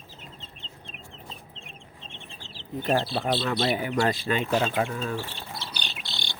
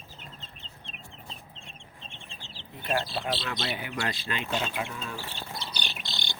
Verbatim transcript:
Ika at baka mamaya ay mas naikaran ka ng